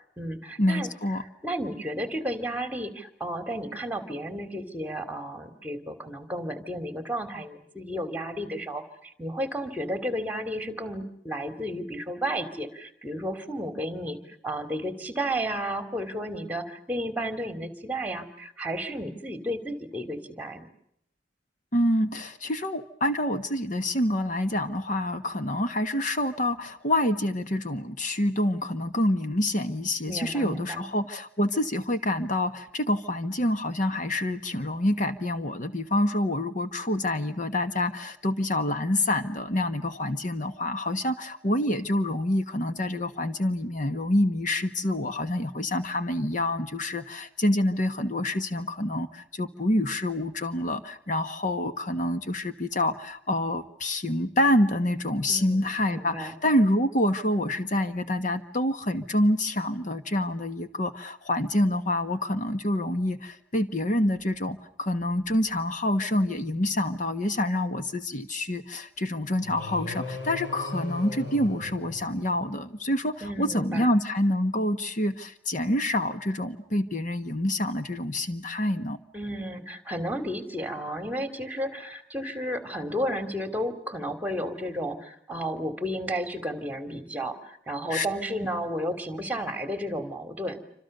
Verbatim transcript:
嗯，那没错。那你觉得这个压力，呃，在你看到别人的这些，呃，这个可能更稳定的一个状态，你自己有压力的时候，你会更觉得这个压力是更来自于比如说外界，比如说父母给你，呃，的一个期待呀，或者说你的另一半对你的期待呀，还是你自己对自己的一个期待呢？嗯，其实我按照我自己的性格来讲的话，可能还是受到外界的这种驱动可能更明显一些。其明实有的白明白。时候我自己会感到这个环境好像还是挺容易改变我的。比方说我如果处在一个大家都比较懒散的那样的一个环境的话，好像我也就容易可能在这个环境里面容易迷失自我，好像也会像他们一样，就是渐渐的对很多事情可能就不与世无争了，然后可能就是比较，呃，平淡的那种心嗯，态吧。明白。但如果说我是在一个大家都很争抢的这样的一个环境的话，我可能就容易被别人的这种可能争强好胜也影响到，也想让我自己去这种争强好胜，但是可能这并不是我想要的。所以说我嗯，怎么样明白。才能够去减少这种被别人影响的这种心态呢？嗯，很能理解啊，因为其实就是很多人其实都可能会有这种，啊，我不应该去跟别人比较，然后是。但是呢，我又停不下来的这种矛盾。